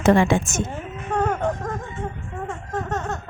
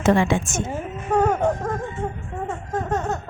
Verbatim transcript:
তো কাটাচ্ছি।